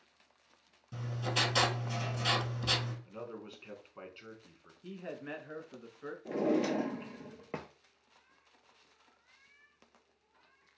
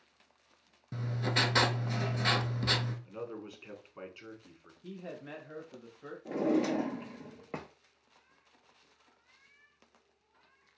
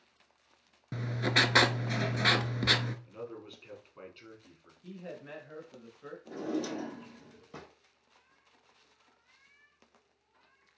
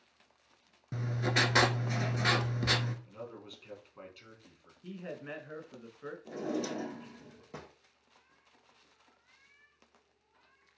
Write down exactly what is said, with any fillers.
Another was kept by Turkey for he had met her for the first time.